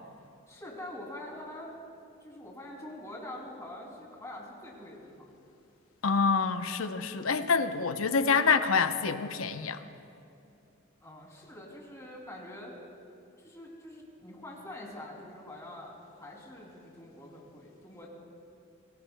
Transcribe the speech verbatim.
是，但我发现它就是我发现中国大陆好像是考雅思最贵的地方。啊，是的，是的，哎，但我觉得在加拿大考雅思也不便宜啊。啊，是的，就是感觉就是就是你换算一下，就是好像还是就是中国更贵，中国